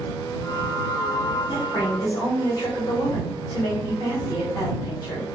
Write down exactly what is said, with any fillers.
That frame is only a trick of the woman to make me fancy it that picture.